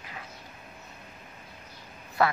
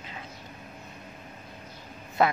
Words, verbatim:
ฝาก